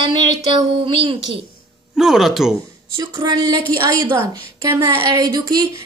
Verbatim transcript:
سمعته منك. نورة، شكرا لك أيضا، كما أعدك